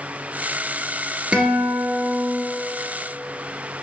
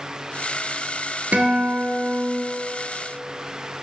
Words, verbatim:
(no speech)